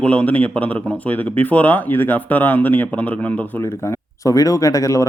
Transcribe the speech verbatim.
வந்து நீங்கள் பிறந்திருக்கணும். ஸோ இதுக்கு பிஃபோராக இதுக்கு ஆஃப்டராக வந்து நீங்கள் பிறந்திருக்கணுன்றது சொல்லியிருக்காங்க. ஸோ வீடியோ கேட்டகரியில் வர